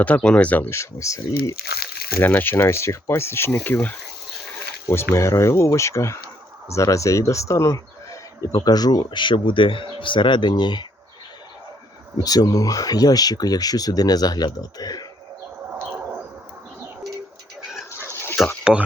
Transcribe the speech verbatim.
А так воно і залишилося. І для починаючих пасічників ось моя рояловочка. Зараз я її достану і покажу, що буде всередині у цьому ящику, якщо сюди не заглядати. Так, погнали.